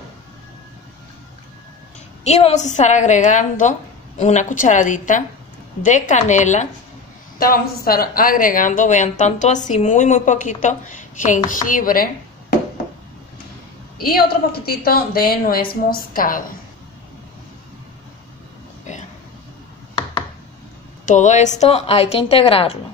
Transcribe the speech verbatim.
Y vamos a estar agregando una cucharadita de canela. Vamos a estar agregando, vean, tanto así, muy muy poquito, jengibre. Y otro poquitito de nuez moscada. Vean. Todo esto hay que integrarlo.